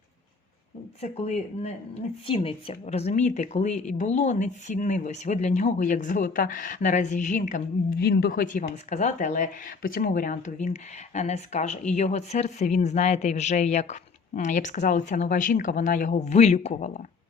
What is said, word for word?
Це коли не, не ціниться, розумієте? Коли і було, не цінилось. Ви для нього, як золота наразі жінка, він би хотів вам сказати, але по цьому варіанту він не скаже. І його серце, він, знаєте, вже як, я б сказала, ця нова жінка, вона його вилікувала.